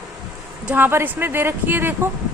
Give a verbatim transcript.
जहाँ पर इसमें दे रखी है देखो